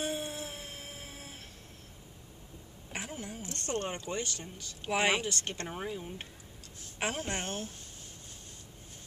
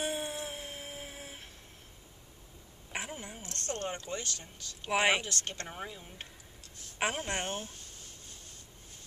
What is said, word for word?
I don't know. That's a lot of questions. Like, I'm just skipping around. I don't know.